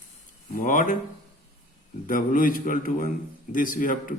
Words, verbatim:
mod w equal to one. This we have to